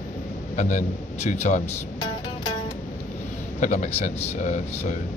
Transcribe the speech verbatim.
and then two times. Hope that makes sense. Uh, so